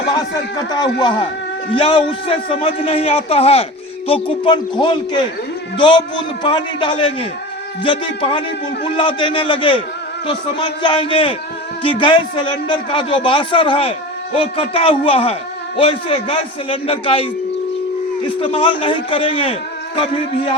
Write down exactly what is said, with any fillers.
बासर कटा हुआ है या उससे समझ नहीं आता है तो कूपन खोल के दो बूंद पानी डालेंगे। यदि पानी बुलबुला देने लगे तो समझ जाएंगे कि गैस सिलेंडर का जो बासर है वो कटा हुआ है। वैसे गैस सिलेंडर का इस्तेमाल नहीं करेंगे कभी भी।